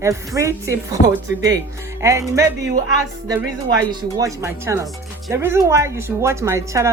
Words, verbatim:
a free tip for today. And maybe you ask the reason why you should watch my channel. The reason why you should watch my channel